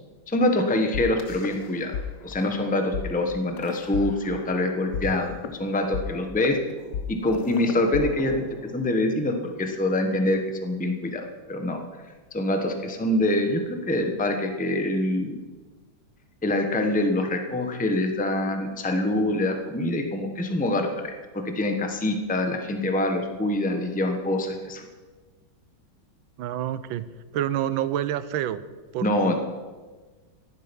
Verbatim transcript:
Son gatos callejeros, pero bien cuidados. O sea, no son gatos que los vas a encontrar sucios, tal vez golpeados. Son gatos que los ves y, con, y me sorprende que hayan dicho que son de vecinos, porque eso da a entender que son bien cuidados. Pero no, son gatos que son de, yo creo que del parque, que el, el alcalde los recoge, les da salud, les da comida y como que es un hogar para ellos. Porque tienen casita, la gente va, los cuida, les llevan cosas. Eso. Ah, ok. Pero no, no huele a feo. Por... No.